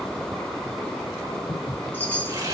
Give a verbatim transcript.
(no speech)